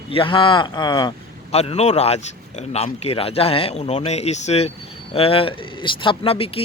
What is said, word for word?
यहाँ अर्णोराज नाम के राजा हैं, उन्होंने इस स्थापना भी की।